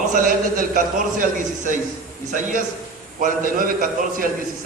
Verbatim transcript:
Vamos a leer desde el catorce al dieciséis. Isaías cuarenta y nueve, catorce al dieciséis.